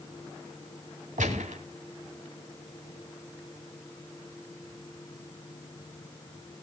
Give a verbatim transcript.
(no speech)